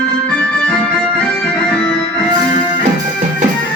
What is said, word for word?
(no speech)